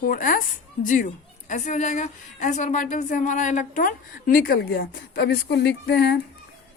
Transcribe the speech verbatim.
Four S zero, ऐसे हो जाएगा। एस ऑर्बिटल से हमारा इलेक्ट्रॉन निकल गया। तो अब इसको लिखते हैं